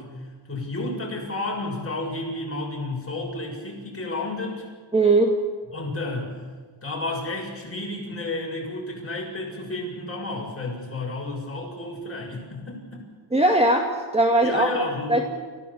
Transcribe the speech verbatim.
durch Utah gefahren und da auch irgendwie mal in Salt Lake City gelandet. Mhm. Und äh, da war es echt schwierig, eine, eine gute Kneipe zu finden damals, weil das war alles alkoholfrei. Ja, ja, da war ich ja, auch. Ja.